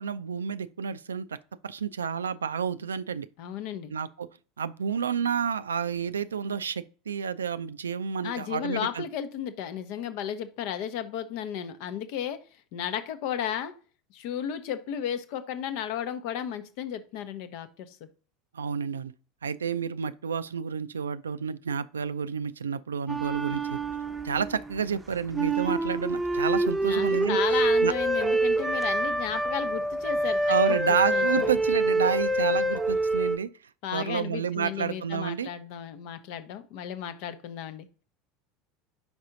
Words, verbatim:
మనం భూమి మీద ఎక్కువ నడిస్తేనండి రక్త పరిశ్రమ చాలా బాగా అవుతదంటండి. అవునండి. నాకు ఆ భూమిలో ఉన్న ఆహ్, ఏదైతే ఉందో శక్తి అది ఆహ్, జీవం ఆ! మనకి జీవం ఆటోమేటిక్‌గా కల్ లోపలికెళ్తుందట. నిజంగా భలే చెప్పారు. అదే చెప్పబోతున్నాను నేను. అందుకే నడక కూడా షూలు, చెప్పులు వేసుకోకుండా నడవడం కూడా మంచిదని చెప్తున్నారండి డాక్టర్స్. అవునండి. అవును. అయితే మీరు మట్టి వాసన గురించి, వాటిలో ఉన్న జ్ఞాపకాల గురించి, మీ చిన్నప్పుడు అనుభవాల గురించి చాలా చక్కగా చెప్పారండి. మీతో మాట్లాడడం నాకు చాలా నాకు సంతోషమేసింది. చాలా నా ఆనందమైంది. ఎందుకంటే మీరన్ని జ్ఞాపకాలు గుర్తు చేశారు చక్కగా అవును. నాకు కూర్చొని. గుర్తొచ్చినియండి. నాయి చాలా గుర్తొచ్చినియండి. బాగా త్వరలో మళ్ళీ అనిపించిందండి మీతో మాట్లాడుకుందామండి. మాట్లాడదాం మాట్లాడడం. మళ్ళీ మాట్లాడుకుందామండి.